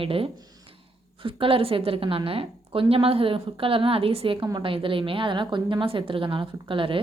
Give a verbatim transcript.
Food colour சேர்த்துருக்கேன் நான். கொஞ்சமாக ஃபுட் கலர்னால் அதிகம் சேர்க்க மாட்டோம் எதுலேயுமே, அதனால் கொஞ்சமாக சேர்த்துருக்கேன் நான் ஃபுட் கலரு.